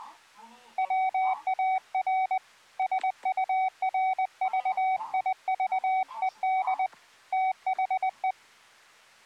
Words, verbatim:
(no speech)